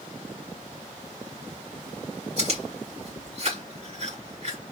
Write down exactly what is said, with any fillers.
(no speech)